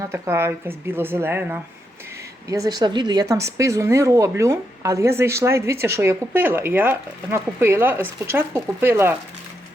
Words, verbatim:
Вона така якась біло-зелена. Я зайшла в Лідл, я там спизу не роблю, але я зайшла і дивіться, що я купила. Я накупила, спочатку купила